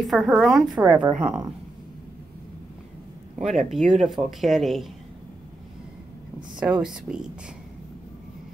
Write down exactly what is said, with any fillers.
for her own forever home. What a beautiful kitty. So sweet.